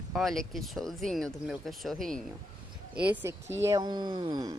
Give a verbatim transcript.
Olha que showzinho do meu cachorrinho. Esse aqui é um